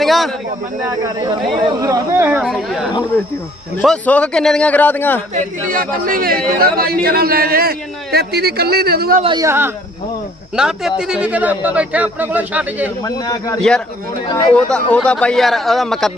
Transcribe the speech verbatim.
ਉਹ ਸੁੱਖ ਕਿੰਨੇ ਦੀਆਂ ਕਰਾ ਦੀਆਂ ਤੇਤੀ ਦੀ ਕੱਲੀ ਦੇ ਦੂਗਾ ਬਾਈ ਆਹ ਨਾ ਤੇਤੀ ਦੀ ਵੀ ਕਹਿੰਦਾ ਆਪਾਂ ਬੈਠੇ ਆਪਣੇ ਕੋਲ ਛੱਡ ਜੇ ਯਾਰ ਉਹ ਤਾਂ ਉਹ ਤਾਂ ਬਾਈ ਯਾਰ ਉਹਦਾ